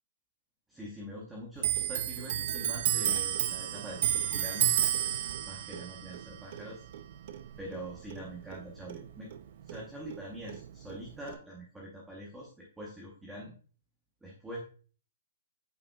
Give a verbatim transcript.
Sí, sí, me gusta mucho. Tú sabes que yo de hecho soy más de la etapa de Ciclo Gigante, más que la máquina de hacer pájaros. Pero sí, no, me encanta Charlie. Me- o sea, Charlie para mí es solista, la mejor etapa lejos, después Cyrus Girán, después